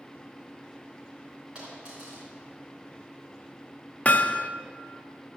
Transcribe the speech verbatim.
(no speech)